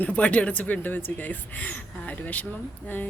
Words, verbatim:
പടി അടച്ച് പിണ്ട് വെച്ച് ഗൈസ്. ആ ഒരു വിഷമം